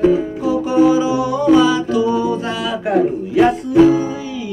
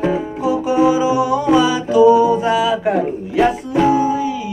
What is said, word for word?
心は遠ざかる安